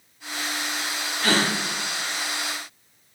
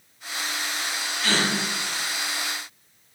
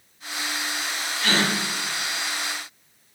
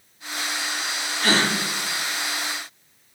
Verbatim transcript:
(no speech)